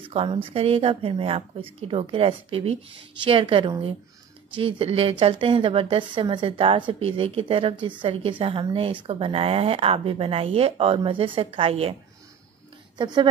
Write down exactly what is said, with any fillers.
Comments करिएगा, फिर मैं आपको इसकी डो की रेसिपी भी शेयर करूँगी। जी ले चलते हैं ज़बरदस्त से मज़ेदार से पिज़्ज़े की तरफ। जिस तरीके से हमने इसको बनाया है आप भी बनाइए और मज़े से खाइए। सबसे